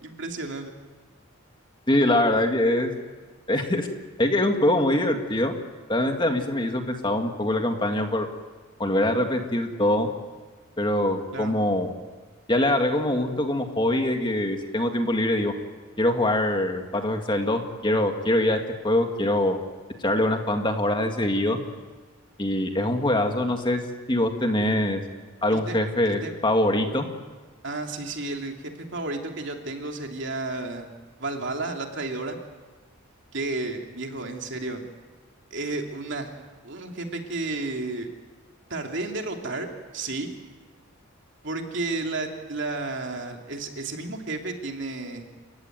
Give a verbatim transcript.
Impresionante. Sí, la verdad que es, es, es que es un juego muy divertido. Realmente a mí se me hizo pesado un poco la campaña por volver a repetir todo, pero Claro. como ya le agarré como gusto, como hobby, de que si tengo tiempo libre digo, quiero jugar Path of Exile dos, quiero, quiero ir a este juego, quiero echarle unas cuantas horas de seguido. Y es un juegazo, no sé si vos tenés algún Este, jefe este, favorito. ah, sí, sí, el jefe favorito que yo tengo sería Valvala, la traidora. Que, viejo, en serio, eh, una, un jefe que tardé en derrotar, sí, porque la, la- es- ese mismo jefe tiene